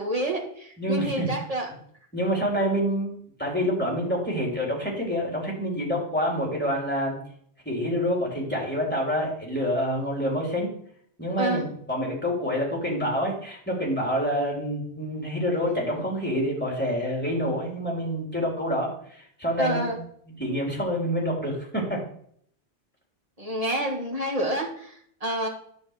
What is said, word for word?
ấy, nhưng mình thì chắc là... nhưng mà sau này mình, tại vì lúc đó mình đọc chưa hết ở trong sách chứ kìa, trong sách mình chỉ đọc qua một cái đoạn là khí hydro có thể chạy và tạo ra lửa, ngọn lửa màu xanh, nhưng mà ừ. có mấy cái câu cuối là câu cảnh báo ấy, nó cảnh báo là hydro chạy trong không khí thì có sẽ gây nổ ấy, nhưng mà mình chưa đọc câu đó, sau này ừ. mình thí nghiệm xong rồi mình mới đọc được. Nghe hay hứa. Uh,